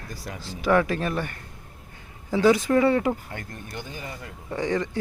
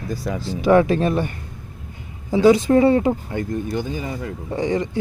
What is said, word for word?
Starting അല്ലേ? എന്താ ഒരു സ്പീഡ് കിട്ടും?